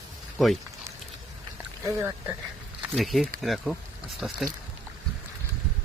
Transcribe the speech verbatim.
কই দেখি রাখো আস্তে আস্তে।